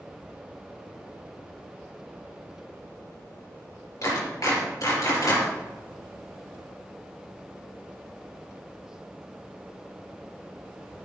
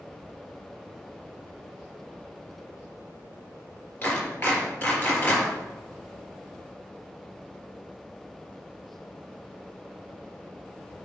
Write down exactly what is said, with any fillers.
(no speech)